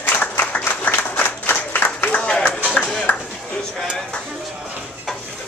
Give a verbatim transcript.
This guy, this guy.